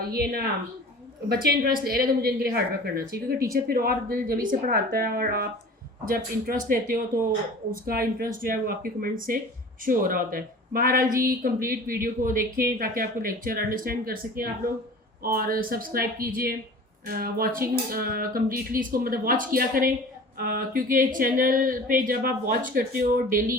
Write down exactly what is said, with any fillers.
ये ना बच्चे इंटरेस्ट ले रहे तो मुझे इनके लिए हार्ड वर्क करना चाहिए, क्योंकि टीचर फिर और दिल जल्दी से पढ़ाता है और आप जब इंटरेस्ट लेते हो तो उसका इंटरेस्ट जो है वो आपके कमेंट से शो हो रहा होता है। बहरहाल जी कंप्लीट वीडियो को देखें ताकि आपको लेक्चर अंडरस्टैंड कर सकें आप लोग, और सब्सक्राइब कीजिए, वॉचिंग कम्प्लीटली इसको मतलब वॉच किया करें, क्योंकि चैनल पे जब आप वॉच करते हो डेली